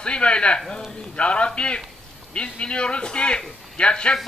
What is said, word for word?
nasip eyle. Ya Rabbi biz biliyoruz ki gerçek